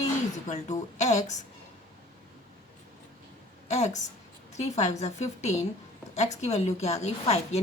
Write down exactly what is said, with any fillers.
is equal to x, x three five ज़ा fifteen, तो x की वैल्यू क्या आ गई फाइव।